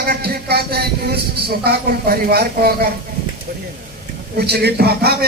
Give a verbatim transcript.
अगर ठीक कहते हैं कि उस शोकाकुल परिवार को अगर कुछ लिफाफा में